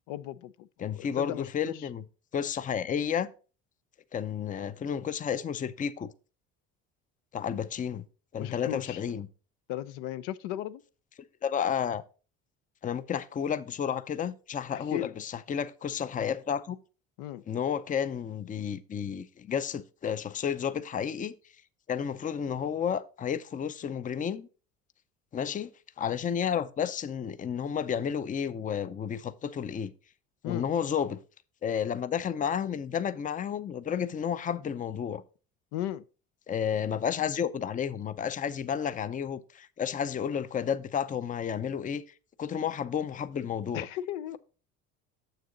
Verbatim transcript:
اوب اوب اوب أوب. كان في تصدق ما برضه فيلم شفتوش. من قصة حقيقية. كان آه، فيلم من قصة حقيقية اسمه سيربيكو بتاع الباتشينو. ما كان شفتوش. تلاتة وسبعين. تلاتة وسبعين شفته ده برضه. الفيلم ده بقى انا ممكن احكيه لك بسرعة كده، مش هحرقه احكي لك لي. بس احكي لك القصة الحقيقية بتاعته. امم. ان هو كان بي بيجسد شخصية ضابط حقيقي. كان المفروض ان هو هيدخل وسط المجرمين، ماشي، علشان يعرف بس ان ان هم بيعملوا ايه و- وبيخططوا لايه. وان امم. هو ظابط. آه لما دخل معاهم اندمج معاهم لدرجة ان هو حب الموضوع. امم. آه ما بقاش عايز يقبض عليهم، ما بقاش عايز يبلغ عنيهم، ما بقاش عايز يقول للقيادات بتاعته هم هيعملوا ايه، من كتر ما هو حبهم وحب الموضوع.